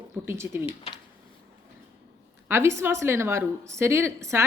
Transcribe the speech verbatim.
పుట్టించితివి. అవిశ్వాసులైన వారు శరీర